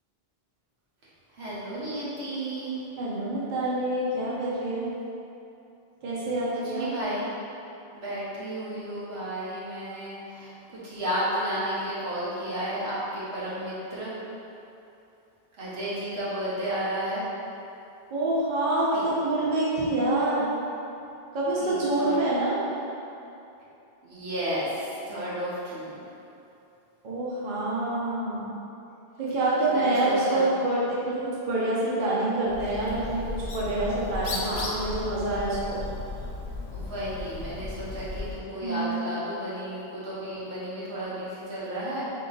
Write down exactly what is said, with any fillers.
Hello नियति। Hello Mitali, क्या कर रही है? कैसे याद कुछ नहीं किया? भाई, बैठी हुई हूँ भाई। मैंने कुछ याद दिलाने के लिए कॉल किया है। आपके परम मित्र अजय जी का बर्थडे आ रहा है। ओ हाँ, मैं ती, तो भूल गई थी यार। कब? इसका तीन जून में है ना? Yes, third of June. ओ हाँ। तो क्या करना है मैंने यार, उसका सोचा, बर्थडे के लिए कुछ बढ़िया सी प्लानिंग करते हैं यार। कुछ बढ़िया सा प्लान बनाते हैं हाँ, जिसमें मजा आए उसको। वही मैंने सोचा कि तुमको याद हम्म। दिला दूँ। बनी को तो अभी बनी में थोड़ा बिजी चल रहा है।